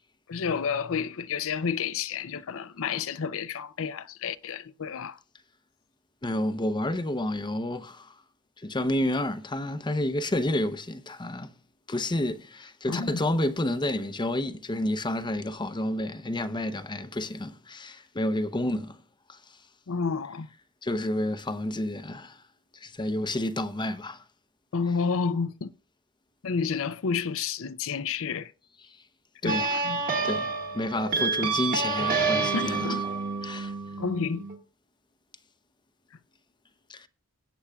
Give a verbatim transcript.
不是有个会会有些人会给钱，就可能买一些特别装备啊之类的，你会吗？没有，我玩这个网游就叫命运二，它它是一个射击类游戏，它不是就它的装备不能在里面交易，就是你刷出来一个好装备，你想卖掉，哎不行，没有这个功能。哦。就是为了防止就是在游戏里倒卖吧。哦，那你只能付出时间去。对对，没法付出金钱换时间了。公平。